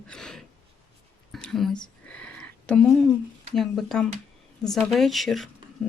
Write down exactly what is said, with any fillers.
Ось. Тому, якби там за вечір